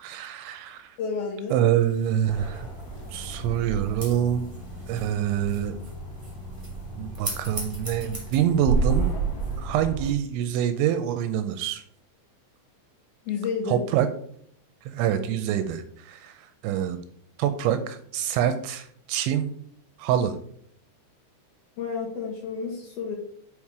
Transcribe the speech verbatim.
Sıra bende. Ee, soruyorum. Ee, bakalım ne? Wimbledon hangi yüzeyde oynanır? Yüzeyde. Toprak, evet yüzeyde. Ee, toprak, sert, çim, halı. Vay arkadaş, o nasıl soru?